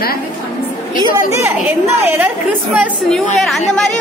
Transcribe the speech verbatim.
இது வந்து என்ன ஏதாவது கிறிஸ்மஸ் நியூ இயர் அந்த மாதிரி